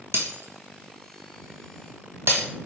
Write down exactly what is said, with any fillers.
(no speech)